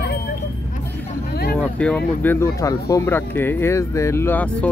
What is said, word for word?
Oh, aquí vamos viendo otra alfombra que es de la